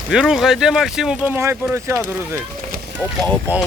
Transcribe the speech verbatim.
Віруха, йди Максиму помагай поросят грузити. Опа, опа,